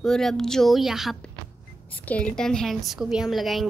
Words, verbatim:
और अब जो यहाँ पे स्केलेटन हैंड्स को भी हम लगाएंगे।